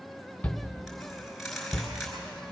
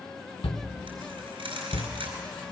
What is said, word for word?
(no speech)